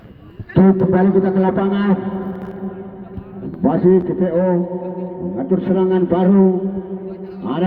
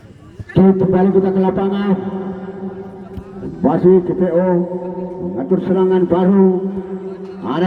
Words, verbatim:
Kembali kita ke lapangan. Masih C P O mengatur serangan baru. Ada